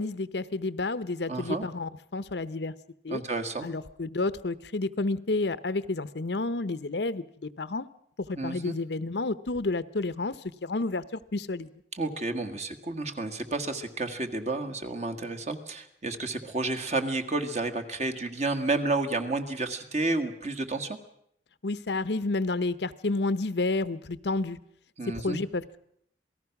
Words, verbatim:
des cafés-débats ou des Mmh ateliers mh. parents-enfants sur la diversité, Intéressant. alors que d'autres créent des comités avec les enseignants, les élèves et puis les parents pour Mmh préparer des mh. événements autour de la tolérance, ce qui rend l'ouverture plus solide. OK, bon, mais c'est cool, hein, je connaissais pas ça, ces cafés-débats, c'est vraiment intéressant. Et est-ce que ces projets famille-école, ils arrivent à créer du lien même là où il y a moins de diversité ou plus de tension? Oui, ça arrive même dans les quartiers moins divers ou plus tendus. Ces Mmh projets mh. peuvent